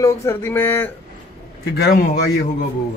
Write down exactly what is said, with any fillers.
लोग सर्दी में कि गर्म होगा, ये होगा, वो होगा।